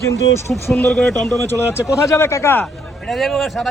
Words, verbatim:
কিন্তু খুব সুন্দর করে টমটমে চলে যাচ্ছে। কোথায় যাবে কাকা? এটা যাবে